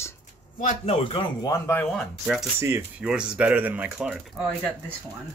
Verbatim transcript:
What? No, we're going one by one. We have to see if yours is better than my Clark. Oh, I got this one.